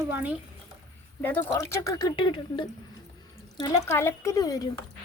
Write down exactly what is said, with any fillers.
പണി. ഇതിനകത്ത് കുറച്ചൊക്കെ കിട്ടിയിട്ടുണ്ട്. നല്ല കലക്കിൽ വരും.